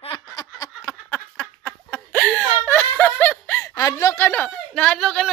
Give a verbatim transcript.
Hadlok ka no. Nahadlok ka no.